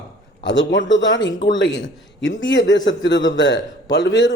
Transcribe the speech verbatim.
அதுபோன்றுதான் இங்குள்ள இந்திய தேசத்தில் இருந்த பல்வேறு